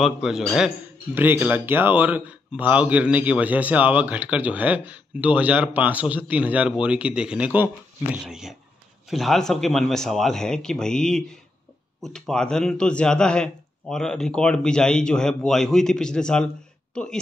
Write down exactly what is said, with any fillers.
आवक पर जो है ब्रेक लग गया और भाव गिरने की वजह से आवक घटकर जो है दो हज़ार पाँच सौ से तीन हज़ार बोरी की देखने को मिल रही है। फिलहाल सबके मन में सवाल है कि भाई उत्पादन तो ज़्यादा है और रिकॉर्ड बिजाई जो है बुआई हुई थी पिछले साल, तो इस